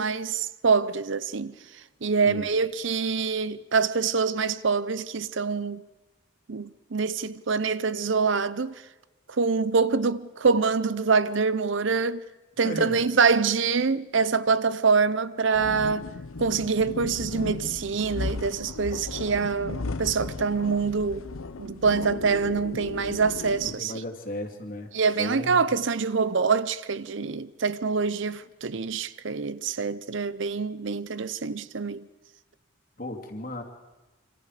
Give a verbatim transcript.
mais pobres, assim. E é hum. meio que as pessoas mais pobres que estão nesse planeta desolado, com um pouco do comando do Wagner Moura, tentando invadir essa plataforma para conseguir recursos de medicina e dessas coisas que a, o pessoal que está no mundo do planeta Terra não tem mais acesso. Não tem assim. mais acesso, né? E é bem é. legal a questão de robótica, de tecnologia futurística e etcétera. É bem, bem interessante também. Pô, que massa.